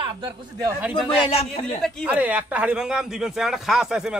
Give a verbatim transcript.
আবদার করছি দেও হাড়ি ভাঙা আরে একটা হাড়ি ভাঙা আম দিবেন একটা খাস আছে